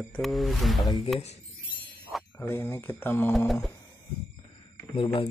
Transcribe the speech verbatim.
Itu jumpa lagi guys, kali ini kita mau berbagi